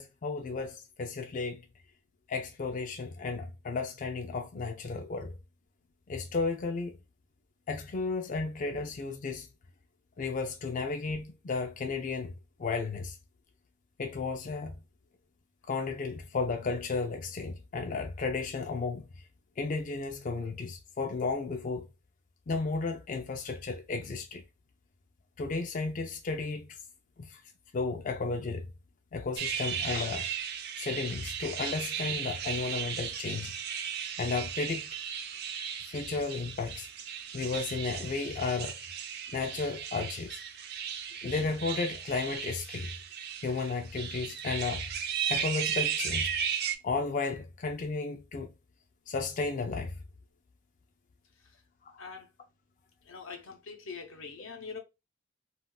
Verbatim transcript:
how rivers facilitate exploration and understanding of natural world. Historically, explorers and traders used these rivers to navigate the Canadian wilderness. It was a conduit for the cultural exchange and a tradition among indigenous communities for long before the modern infrastructure existed. Today, scientists study its f- flow, ecology, ecosystem, and uh, sediments to understand the environmental change and uh, predict future impacts. Rivers, in a way, are natural archives. They recorded climate history, human activities, and uh, ecological change, all while continuing to sustain the life. And you know, I completely agree. And you know,